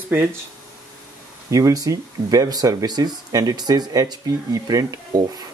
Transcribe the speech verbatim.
page you will see web services and it says H P ePrint off.